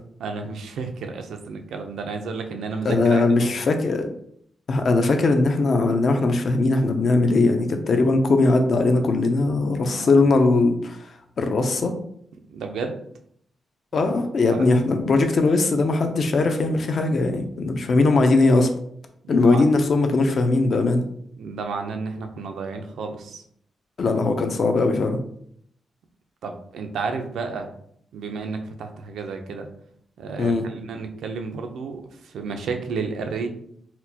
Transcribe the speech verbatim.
انا مش فاكر اساسا الكلام ده، انا عايز اقول لك ان انا انا مذاكرها كده. مش فاكر. انا فاكر ان احنا عملناه واحنا مش فاهمين احنا بنعمل ايه يعني. كان تقريبا كومي عدى علينا كلنا رصلنا ال- الرصة. ده بجد. اه يا ابني، احنا البروجكت الاو ده محدش عارف يعمل فيه حاجة يعني. احنا مش فاهمين هم عايزين ايه اصلا. المعيدين ده نفسهم ما كانوش فاهمين بأمانة. ده معناه ان احنا كنا ضايعين خالص. لا لا، هو كان صعب قوي فعلا. طب انت عارف بقى، بما انك فتحت حاجة زي كده، آه مم. خلينا نتكلم برضو في مشاكل الاري.